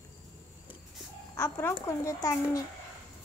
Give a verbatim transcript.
அப்புறம் கொஞ்சம் தண்ணி.